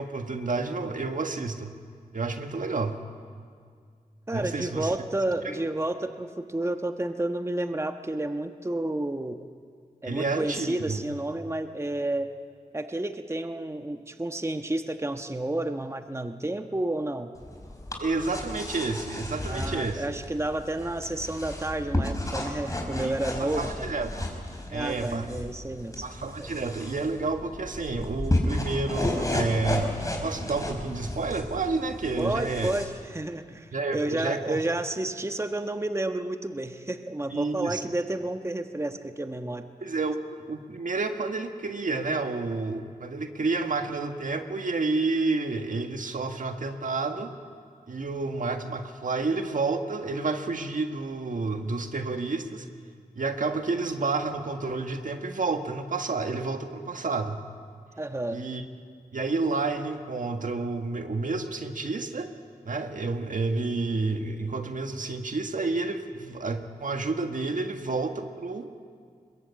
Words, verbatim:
oportunidade, eu, eu assisto. Eu acho muito legal. Não Cara, sei de se você volta, de volta para o futuro eu tô tentando me lembrar, porque ele é muito, é ele muito é conhecido antigo. assim o nome, mas é, é aquele que tem um, um- tipo um cientista que é um senhor e uma máquina do tempo ou não? Exatamente esse, exatamente Ah, eu esse. acho que dava até na sessão da tarde, uma época, né? Quando eu era novo. Passava direto. Ah, É, tá, é isso aí mesmo. passava direto. E é legal porque assim, o primeiro. É, posso dar um pouquinho de spoiler? Pode, né? Que já Pode, é. pode. Já Eu é, já, já é eu já assisti, só que eu não me lembro muito bem. Mas pode falar que isso. deve ter bom que refresca aqui a memória. Pois é, o, o primeiro é quando ele cria, né? O, quando ele cria a máquina do tempo e aí ele sofre um atentado e o Marty McFly ele volta, ele vai fugir do- dos terroristas e acaba que ele esbarra no controle de tempo e volta no passado, ele volta para o passado. Aham. E, e aí lá ele encontra o, me- o mesmo cientista, né? Eu- Ele encontra o mesmo cientista e ele, a- com a ajuda dele, ele volta